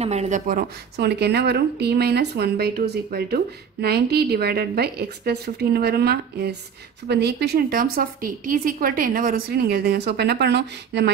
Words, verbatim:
நம்ம எழுத போகிறோம். ஸோ உங்களுக்கு என்ன வரும்? D minus one by two is equal to ninety divided by X plus fifteen வருமா? எஸ். ஸோ இப்போ இந்த equation terms of D D is equal to என்ன வரும் சொல்லி நீங்கள் எழுதுங்க. ஸோ இப்போ என்ன பண்ணணும்? இந்த